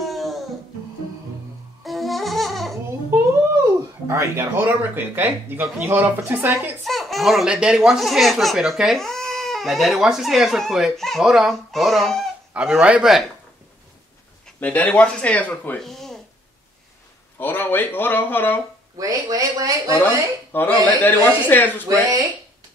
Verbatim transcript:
All right, you gotta hold on real quick, okay? You go? Can you hold on for two seconds? Hold on, let Daddy wash his hands real quick, okay? Let Daddy wash his hands real quick. Hold on, hold on. I'll be right back. Let Daddy wash his hands real quick. Hold on, wait, hold on, hold on. Wait, wait, wait, hold wait, on. wait. Hold on, wait, let Daddy wait, wash his hands real quick. Wait.